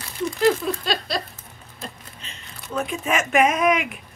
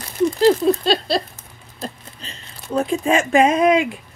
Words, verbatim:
Look at that bag.